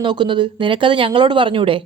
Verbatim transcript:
നോക്കുന്നത്? നിനക്കത് ഞങ്ങളോട് പറഞ്ഞൂടെ?